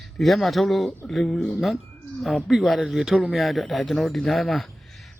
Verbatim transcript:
ဒီထဲမှာထုတ်လို့နော်ပြီးသွားတဲ့လူတွေထုတ်လို့မရတဲ့အတွက်ဒါကျွန်တော်တို့ဒီနားမှာ